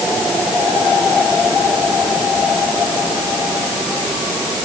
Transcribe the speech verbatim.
(no speech)